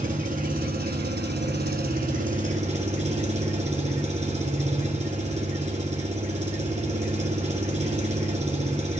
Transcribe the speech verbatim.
(no speech)